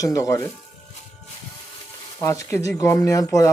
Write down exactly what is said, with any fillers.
পছন্দ করে। পাঁচ কেজি গম নেওয়ার পর